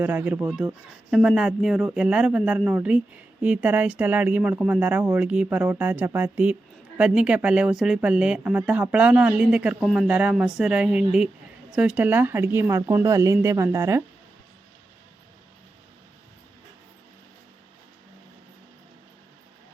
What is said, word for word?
ಆಗಿರ್ಬೋದು, ನಮ್ಮ ನಾದಿನಿಯವರು ಎಲ್ಲರೂ ಬಂದಾರ ನೋಡ್ರಿ. ಈ ಥರ ಇಷ್ಟೆಲ್ಲ ಅಡುಗೆ ಮಾಡ್ಕೊಂಬಂದಾರ. ಹೋಳ್ಗೆ, ಪರೋಟ, ಚಪಾತಿ, ಬದ್ನಿಕಾಯಿ ಪಲ್ಯ, ಉಸುಳಿ ಪಲ್ಯ ಮತ್ತು ಹಪ್ಪಳನೂ ಅಲ್ಲಿಂದೇ ಕರ್ಕೊಂಬಂದಾರ. ಮೊಸರು, ಹಿಂಡಿ, ಸೊ ಇಷ್ಟೆಲ್ಲ ಅಡುಗೆ ಮಾಡಿಕೊಂಡು ಅಲ್ಲಿಂದೇ ಬಂದಾರ.